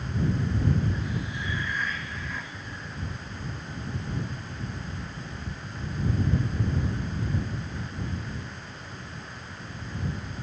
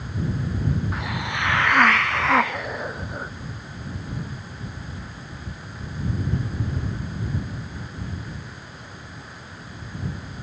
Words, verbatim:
(no speech)